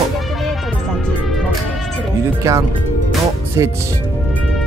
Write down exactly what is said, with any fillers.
ゆるキャンの聖地